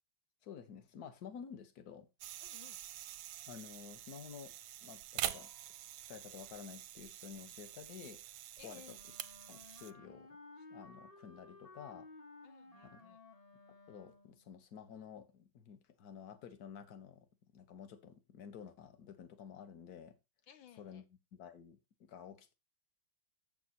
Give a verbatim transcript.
そうですね。まあ、スマホなんですけど、あの、スマホの、まあ、例えば、使い方わからないっていう人に教えたり、壊れた時、修理をあの組んだりとか、あとそのスマホの、あのアプリの中のなんかもうちょっと面倒な部分とかもあるんで、それの問題が起き